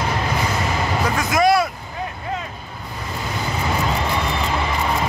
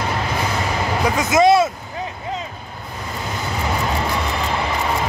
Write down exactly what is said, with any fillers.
تلفزيون